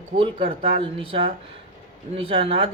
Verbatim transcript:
खोल कर ताल निशा निशानाद